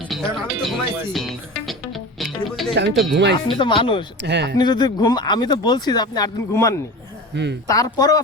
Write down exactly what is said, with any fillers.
আমি তো ঘুমাইছি আমি তো ঘুমাইছি আপনি তো মানুষ আপনি যদি ঘুম আমি তো বলছি যে আপনি আট দিন ঘুমাননি তারপরেও